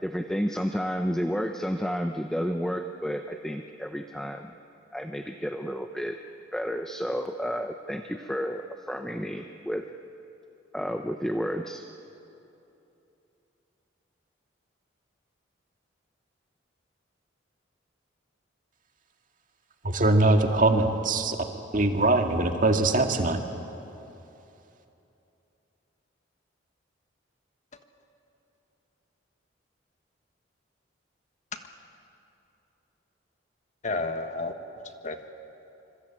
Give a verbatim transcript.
different things. Sometimes it works, sometimes it doesn't work, but I think every time I maybe get a little bit better. So uh, thank you for affirming me with uh, with your words. If there are no other comments, I believe, Ryan, you're going to close us out tonight. Yeah.